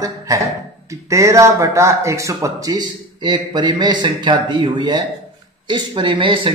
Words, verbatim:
है। तेरह बटा एक सौ पच्चीस एक परिमेय संख्या दी हुई है। इस परिमेय